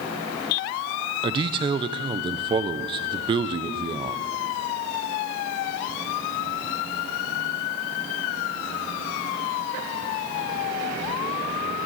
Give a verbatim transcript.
A detailed account then follows of the building of the ark.